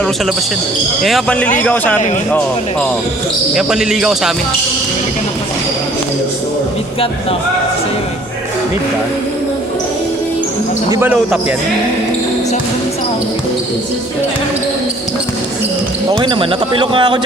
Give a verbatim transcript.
Laro sa labas yan. Yan nga panliligaw sa amin eh. Oo. Oo. Yan panliligaw sa amin. Mid-cut no? Sa'yo eh. Mid-cut? Di ba low top yan? Okay naman, natapilok nga ako dyan.